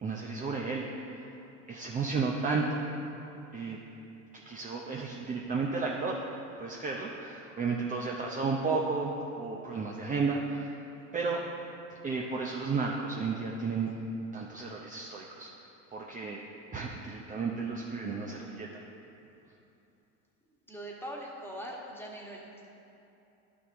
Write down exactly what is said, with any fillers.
una serie sobre él. Él se emocionó tanto eh, que quiso elegir directamente al actor, ¿puedes creerlo? Obviamente todo se atrasó un poco, hubo problemas de agenda, pero eh, por eso los narcos hoy en día tienen tantos errores históricos, porque directamente lo escribieron en una servilleta. Lo de Pablo Escobar ya ni lo